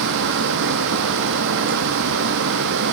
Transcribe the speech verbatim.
(no speech)